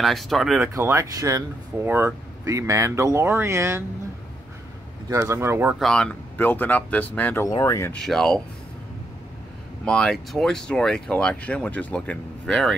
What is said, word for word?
And I started a collection for The Mandalorian, because I'm going to work on building up this Mandalorian shelf. My Toy Story collection, which is looking very